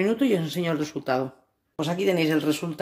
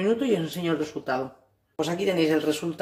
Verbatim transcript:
minuto y os enseño el resultado. Pues aquí tenéis el resultado.